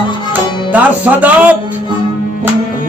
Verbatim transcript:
তার সাদাব